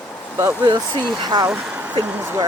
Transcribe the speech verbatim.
but we'll see how things work.